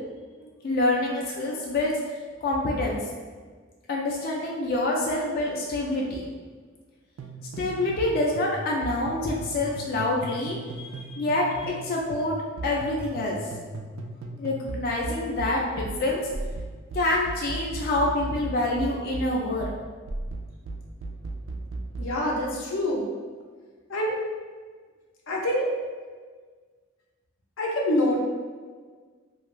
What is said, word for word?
Learning skills builds competence. Understanding yourself builds stability. Stability does not announce itself loudly, yet it supports everything else. Recognizing that difference can change how people value inner work. Yeah, that's true. And I think I can note